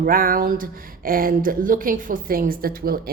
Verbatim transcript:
around and looking for things that will